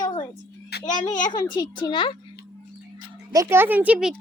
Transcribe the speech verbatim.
হয়েছে, এটা আমি এখন ছিটছি না, দেখতে পাচ্ছেন চিপি